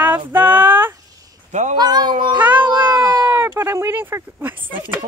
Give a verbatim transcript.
have the power. power. But I'm waiting for